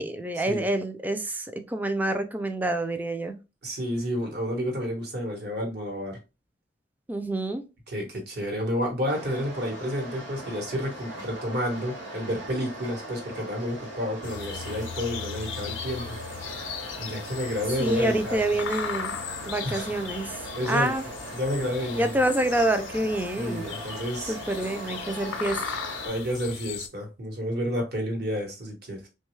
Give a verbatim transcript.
Eh, Sí, él es como el más recomendado, diría yo. sí, sí, un- a un amigo también le gusta demasiado Almodóvar. Ujú. Qué, qué chévere. Me voy a, voy a tener eso por ahí presente, pues que ya estoy recu- retomando el ver películas, pues porque andaba muy ocupado con la universidad y todo y no le dedicaba el tiempo. Y ya que me gradué voy Sí, a ahorita ya dedicar. vienen vacaciones. Ah, Exacto, ya me gradué ya te y vas a graduar, qué sí, bien. entonces Súper bien, hay que hacer fiesta. hay que hacer fiesta. Nos vamos a ver una peli un día de esto si quieres.